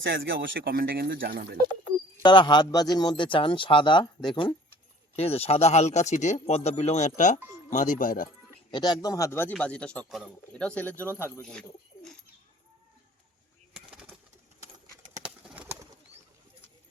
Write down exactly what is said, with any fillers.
আজকে অবশ্যই কমেন্টে কিন্তু জানাবেন। তারা হাত বাজির মধ্যে চান সাদা, দেখুন ঠিক আছে, সাদা হালকা ছিটে পদ্মা বিলং একটা মাদি পায়রা, এটা একদম হাত বাজি, বাজিটা শখ করানো, এটাও সেলের জন্য থাকবে কিন্তু।